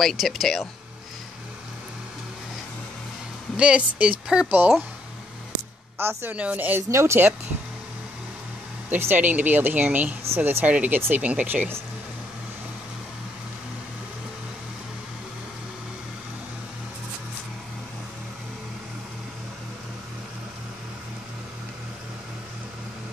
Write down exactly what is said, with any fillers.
white tip tail. This is purple, also known as no tip. They're starting to be able to hear me, so that's harder to get sleeping pictures.